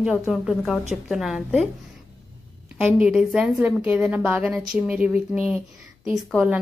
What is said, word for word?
అవుతూ ఉంటుంది కాబట్టి చెప్తున్నాను అంతే. అండ్ ఈ డిజైన్స్లో మీకు ఏదైనా బాగా నచ్చి మీరు వీటిని తీసుకోవాలని